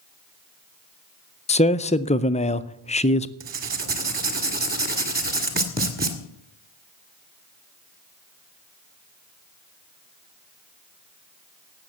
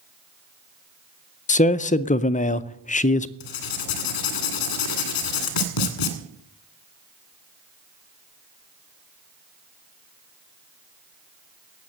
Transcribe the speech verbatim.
Sir, said Gouvernail, she is...